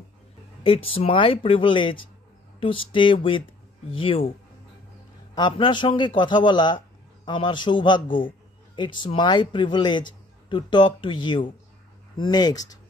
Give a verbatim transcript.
It's my privilege to stay with you. আপনার সঙ্গে কথা বলা আমার সৌভাগ্য. It's my privilege to talk to you. Next.